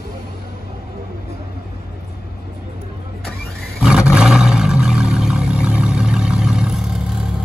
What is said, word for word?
(no speech)